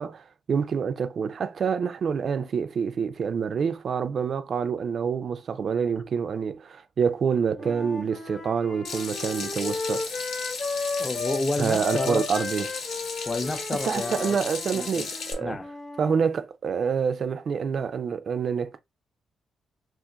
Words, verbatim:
يمكن أن تكون. حتى نحن الآن في في في في المريخ، فربما قالوا أنه مستقبلا يمكن أن ي- يكون مكان للاستيطان، ويكون مكان لتوسع و- آه، الكرة ولنفترض الأرضية. ولنفترض س- يا س- ما- سامحني. آه، نعم. فهناك آه، سامحني أن أن أنني